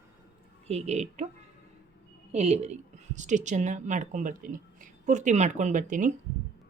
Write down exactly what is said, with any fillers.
ಹೀಗೆ ಇಟ್ಟು ಇಲ್ಲಿವರೆಗೆ ಸ್ಟಿಚ್ಚನ್ನು ಮಾಡ್ಕೊಂಬರ್ತೀನಿ, ಪೂರ್ತಿ ಮಾಡ್ಕೊಂಡು ಬರ್ತೀನಿ.